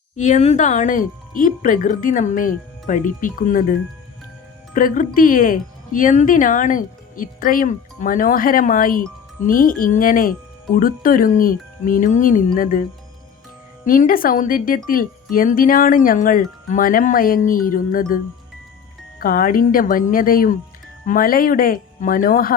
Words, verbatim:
എന്താണ് ഈ പ്രകൃതി നമ്മെ പഠിപ്പിക്കുന്നത്? പ്രകൃതിയെ എന്തിനാണ് ഇത്രയും മനോഹരമായി നീ ഇങ്ങനെ ഉടുത്തൊരുങ്ങി മിനുങ്ങി നിന്നത്? നിന്റെ സൗന്ദര്യത്തിൽ എന്തിനാണ് ഞങ്ങൾ മനം മയങ്ങിയിരുന്നത്? കാടിൻ്റെ വന്യതയും മലയുടെ മനോഹ